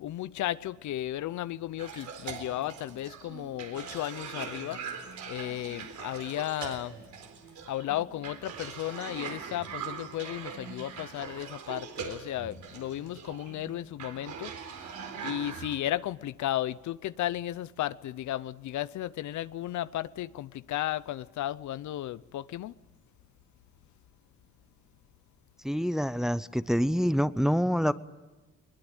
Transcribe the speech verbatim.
un muchacho que era un amigo mío que nos llevaba tal vez como ocho años arriba, eh, había hablado con otra persona y él estaba pasando el juego y nos ayudó a pasar esa parte. O sea, lo vimos como un héroe en su momento y sí, era complicado. ¿Y tú qué tal en esas partes? Digamos, ¿llegaste a tener alguna parte complicada cuando estabas jugando Pokémon? Sí, la- las que te dije y no, no, la